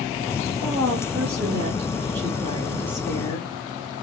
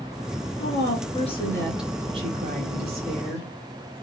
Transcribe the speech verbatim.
"Oh, of course I meant," she cried in despair.